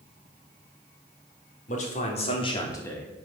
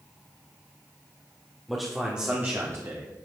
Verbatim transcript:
Much fine sunshine today.